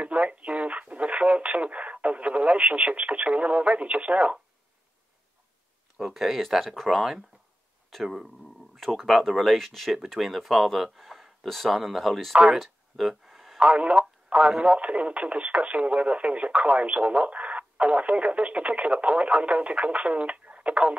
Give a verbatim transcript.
that you've referred to as the relationships between them already just now. Okay, is that a crime? To talk about the relationship between the Father, the Son, and the Holy Spirit? I'm, the... I'm not I'm mm-hmm. not into discussing whether things are crimes or not, and I think at this particular point I'm going to conclude the conversation.